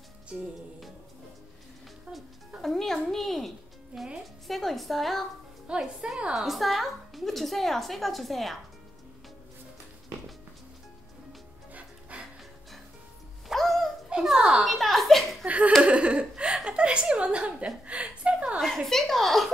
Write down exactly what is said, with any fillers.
언니 언니. 네? 새 거 있어요? 어 있어요. 있어요? 이거 주세요. 새 거 주세요. 아, 감사합니다. 新しいものみたいな。새 거. 새 거.